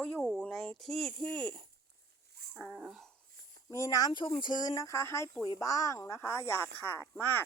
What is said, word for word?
อยู่ในที่ที่มีน้ำชุ่มชื้นนะคะให้ปุ๋ยบ้างนะคะอย่าขาดมาก